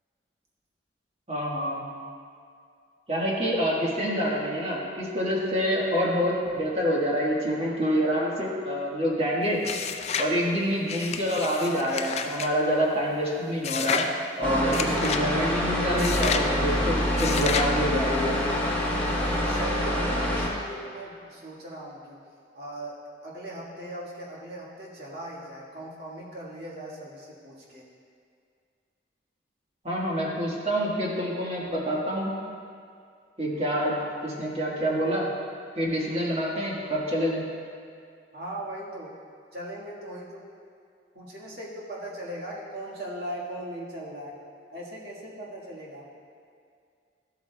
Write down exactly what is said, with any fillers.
हाँ हाँ। क्या है कि डिस्टेंस ज्यादा नहीं है ना, इस वजह से और बहुत बेहतर हो जा रहा है ये चीजें कि आराम से अ, हम लोग जाएंगे और एक दिन में घूम के और आ भी जा रहे हैं, हमारा ज्यादा टाइम वेस्ट भी नहीं हो रहा है और एक एंजॉयमेंट भी मिल रही है और एक तरीके से थकान भी हो जा रही है। इसीलिए तो मैं सोच रहा हूँ कि आ, अगले हफ्ते या उसके अगले हफ्ते चला ही जाए, कंफर्म ही कर लिया जाए सभी से पूछ के। हाँ हाँ, मैं पूछता हूँ फिर तुमको मैं बताता हूँ कि क्या किसने क्या क्या बोला, फिर डिसीजन बनाते हैं कब चले जाएं। हाँ वही तो, चलेंगे तो वही तो, पूछने से ही तो पता चलेगा कि कौन चल रहा है कौन नहीं चल रहा है, ऐसे कैसे पता चलेगा।